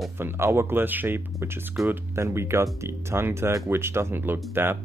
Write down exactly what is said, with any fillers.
of an hourglass shape, which is good. Then we got the tongue tag, which doesn't look that